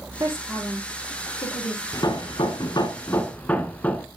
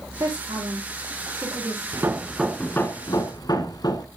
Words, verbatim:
Festhalten. So gut.